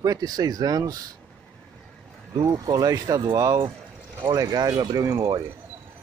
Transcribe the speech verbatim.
cinquenta e seis anos do Colégio Estadual Olegário Abreu Memória.